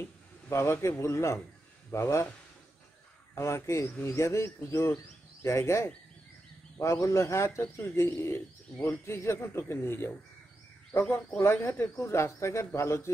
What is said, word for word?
বাবাকে বললাম, বাবা আমাকে নিয়ে যাবে পুজোর জায়গায়? বাবা বললো, হ্যাঁ আচ্ছা তুই যে বলছিস যখন তোকে নিয়ে যাবো। তখন কোলাঘাটে খুব রাস্তাঘাট ভালো ছিল।